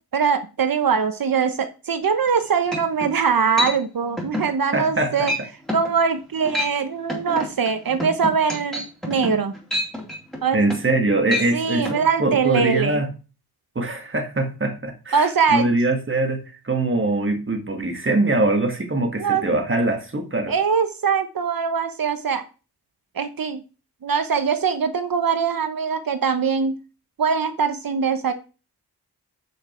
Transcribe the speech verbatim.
Pero te digo algo, si yo desa si yo no desayuno, me da algo, me da, no sé, como el que, no sé, empiezo a ver negro. O En serio, e es sí, es me da el po telele. podría O sea, podría ser como hipo hipoglicemia o algo así, como que se te no, baja el azúcar. exacto, algo así, o sea, esti no sé, yo sé, yo tengo varias amigas que también pueden estar sin desayuno.